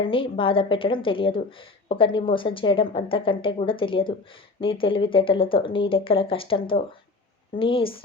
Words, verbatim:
ఒకరిని బాధ పెట్టడం తెలియదు, ఒకరిని మోసం చేయడం అంతకంటే కూడా తెలియదు. నీ తెలివితేటలతో, నీ రెక్కల కష్టంతో, నీ